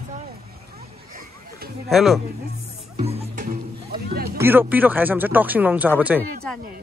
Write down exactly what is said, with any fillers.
hello पिरो पिरो खाएसम्म चाहिँ टक्सिङ लाउँछ अब चाहिँ